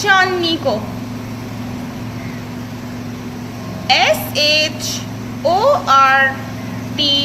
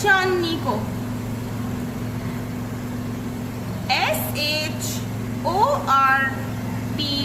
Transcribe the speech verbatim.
John Nico. S H O R T